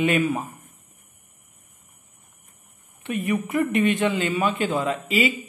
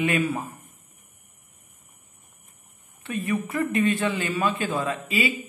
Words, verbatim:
Lemma. तो Euclid division lemma के द्वारा एक